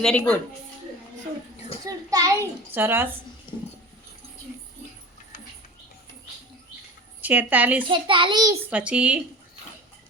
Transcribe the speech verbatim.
Very good. સરસ. છેતાલીસ. પછી